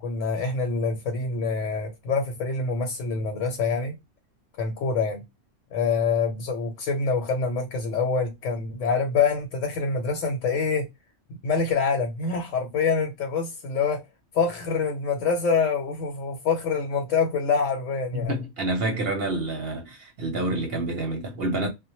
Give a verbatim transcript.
كنا احنا الفريق اللي كنت بلعب في الفريق الممثل للمدرسة يعني. كان كورة يعني. آه بص- وكسبنا وخدنا المركز الأول. كان عارف بقى انت داخل المدرسة انت ايه، ملك العالم حرفيا. انت بص اللي هو فخر المدرسة وفخر المنطقة كلها حرفيا يعني. انا فاكر انا ال- الدوري اللي كان بيتعمل ده والبنات